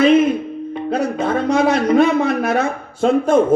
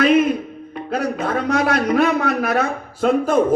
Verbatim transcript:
नाही, कारण धर्माला न मानणारा संत